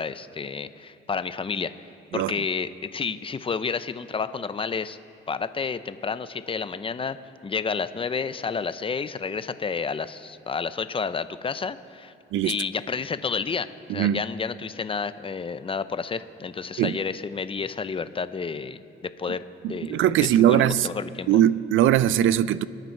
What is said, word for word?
este, para mi familia. Lógico. Porque si, si fue, hubiera sido un trabajo normal es, párate temprano, siete de la mañana, llega a las nueve, sale a las seis, regrésate a las, a las ocho a, a tu casa Y listo. y ya perdiste todo el día. O sea, Ujú. ya, ya no tuviste nada, eh, nada por hacer. Entonces Sí. ayer ese, me di esa libertad de, de poder, Yo de, creo que de si distribuir un poquito logras, mejor mi tiempo. logras hacer eso que tú